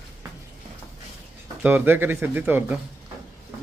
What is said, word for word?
ਤੋਰ ਦੇ ਕਰੀ ਸਿੱਧੀ ਤੋਰ ਦੋ